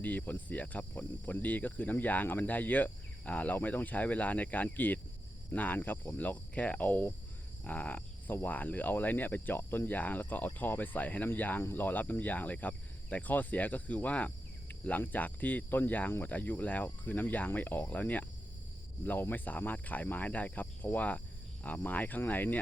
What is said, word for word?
ดีผลเสียครับผลผลดีก็คือน้ำยางมันได้เยอะอ่าเราไม่ต้องใช้เวลาในการกรีดนานครับผมเราแค่เอาอ่าสว่านหรือเอาอะไรเนี่ยไปเจาะต้นยางแล้วก็เอาท่อไปใส่ให้น้ำยางรอรับน้ำยางเลยครับแต่ข้อเสียก็คือว่าหลังจากที่ต้นยางหมดอายุแล้วคือน้ำยางไม่ออกแล้วเนี่ยเราไม่สามารถขายไม้ได้ครับเพราะว่าไม้ข้างในเนี่ย